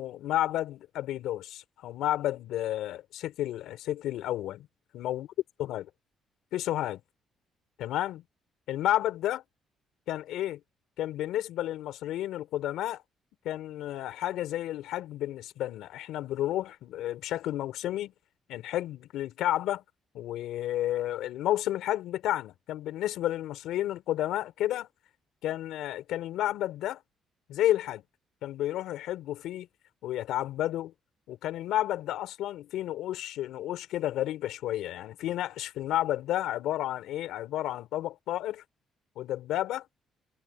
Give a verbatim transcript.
معبد أبيدوس أو معبد سيتي سيتي الأول الموجود في سوهاج في سوهاج تمام. المعبد ده كان إيه؟ كان بالنسبة للمصريين القدماء كان حاجة زي الحج بالنسبة لنا. إحنا بنروح بشكل موسمي نحج للكعبة، والموسم الحج بتاعنا كان بالنسبة للمصريين القدماء كده. كان كان المعبد ده زي الحج، كان بيروحوا يحجوا فيه ويتعبدوا. وكان المعبد ده اصلا فيه نقوش نقوش كده غريبة شوية، يعني في نقش في المعبد ده عبارة عن ايه؟ عبارة عن طبق طائر ودبابة